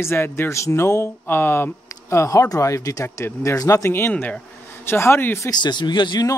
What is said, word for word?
is that there's no um, uh, hard drive detected. There's nothing in there. So how do you fix this? Because you know